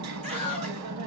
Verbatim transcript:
(no speech)